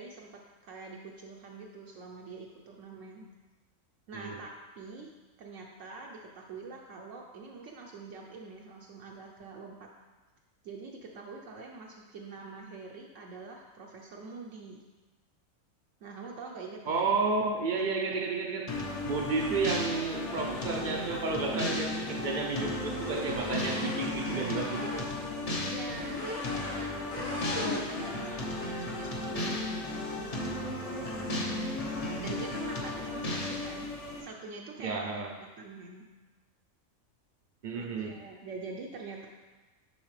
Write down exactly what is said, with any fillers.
sempat kayak dikucilkan gitu selama dia ikut turnamen. Nah hmm. tapi ternyata diketahuilah kalau ini mungkin langsung jump in ya, langsung agak-agak lompat. Jadi diketahui kalau yang masukin nama Harry adalah Profesor Moody. Nah kamu tahu gak ini? Oh iya iya gitu gitu gitu. Moody itu yang profesornya tuh kalau gak salah yang kerjanya minum terus tuh kayak makanya bikin gitu kan juga. Satunya itu kayak ya. Hmm. Ya, jadi ternyata